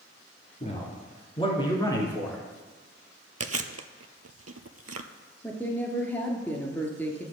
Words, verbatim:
No. What were you running for? But there never had been a birthday cake.